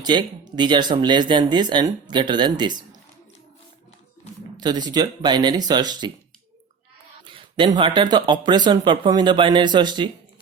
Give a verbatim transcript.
check these are some less than this and greater than this. So this is your binary search tree. Then what are the operations performed in the binary search tree?